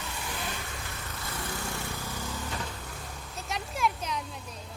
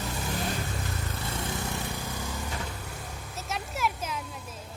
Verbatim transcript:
ते कट करते आतमध्ये